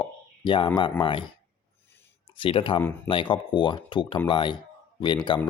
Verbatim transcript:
หญ้ามากมายศีลธรรมในครอบครัวถูกทำลายเวรกรรม